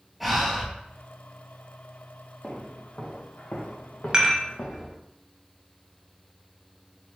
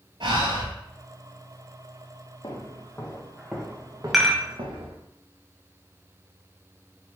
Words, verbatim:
(no speech)